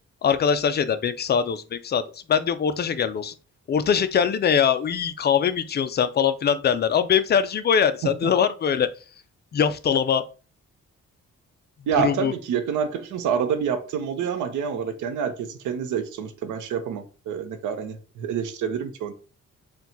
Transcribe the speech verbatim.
Arkadaşlar şey der, benimki sade olsun, benimki sade olsun. Ben diyorum orta şekerli olsun. Orta şekerli ne ya? Iy, kahve mi içiyorsun sen falan filan derler. Ama benim tercihim o yani. Sende de var mı böyle yaftalama Ya tabii durumu? ki yakın arkadaşımsa arada bir yaptığım oluyor ama genel olarak yani herkesin kendi zevki sonuçta ben şey yapamam. Ee, ne kadar hani eleştirebilirim ki onu.